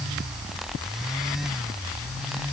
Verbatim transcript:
(no speech)